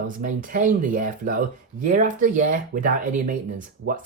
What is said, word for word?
maintain the airflow year after year without any maintenance whatsoever.